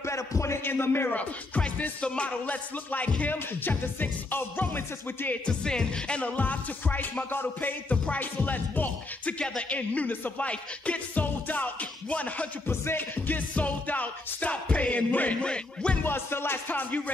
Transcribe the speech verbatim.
better point it in the mirror. Christ is the model, let's look like him. Chapter six of Romans says we did to sin and alive to Christ, my God who paid the price. So let's walk together in newness of life. Get sold out one hundred percent. Get sold out, stop paying rent. When was the last time you read